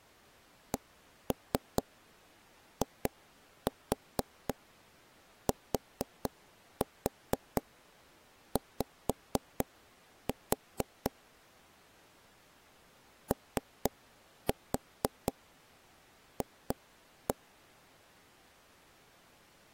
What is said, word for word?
(no speech)